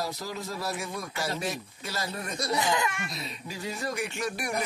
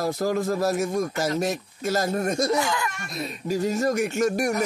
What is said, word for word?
Solo sebagai bukan nek kelang dulu. Di pintu ke klub dulu.